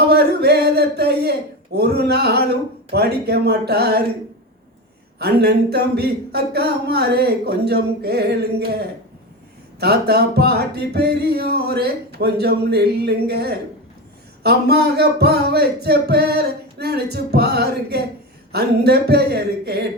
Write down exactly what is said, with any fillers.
அவர் வேதத்தையே ஒரு நாளும் படிக்க மாட்டாரு. அண்ணன் தம்பி அக்கா மாரே கொஞ்சம் கேளுங்க, தாத்தா பாட்டி பெரியோரே கொஞ்சம் நில்லுங்க. அம்மா அப்பா வச்ச பேரை நினைச்சு பாருங்க, அந்த பெயரு கேட்டு